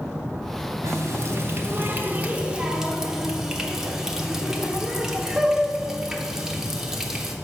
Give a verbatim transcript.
(no speech)